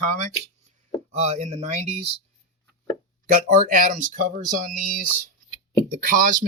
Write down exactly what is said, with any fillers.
comics uh, in the nineties. Got Art Adams covers on these. The Cosmic